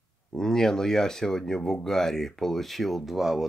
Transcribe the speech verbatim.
Не, ну я сегодня в угаре получил два вот